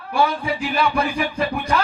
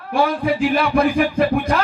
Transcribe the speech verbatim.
कौन से जिला परिषद से पूछा